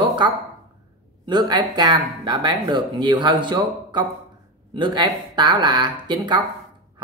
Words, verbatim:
Số cốc nước ép cam đã bán được nhiều hơn số cốc nước ép táo là chín cốc.